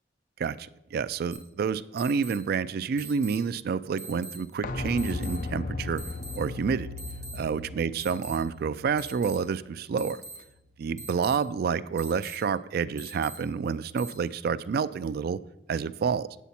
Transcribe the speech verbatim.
Gotcha. Yeah. So those uneven branches usually mean the snowflake went through quick changes in temperature or humidity, uh, which made some arms grow faster while others grew slower. The blob like or less sharp edges happen when the snowflake starts melting a little as it falls.